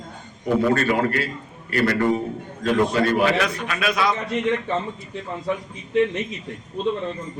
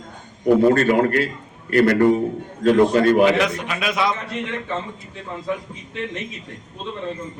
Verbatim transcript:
ਉਹ ਮੂੰਹ ਨਹੀਂ ਲਾਉਣਗੇ। ਇਹ ਮੈਨੂੰ ਜੋ ਲੋਕਾਂ ਦੀ ਆਵਾਜ਼ ਹੈ। ਅੰਡਾ ਸਾਹਿਬ ਜੀ ਜਿਹੜੇ ਕੰਮ ਕੀਤੇ ਪੰਜ ਸਾਲ ਕੀਤੇ ਨਹੀਂ ਕੀਤੇ ਉਹਦੇ ਬਾਰੇ ਤੁਹਾਨੂੰ